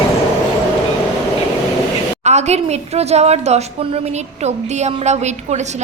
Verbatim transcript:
আগের মেট্রো যাওয়ার দশ পনেরো মিনিট অবধি আমরা ওয়েট করেছিলাম।